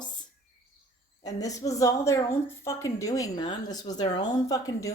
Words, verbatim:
And this was all their own fucking doing, man. This was their own fucking doing.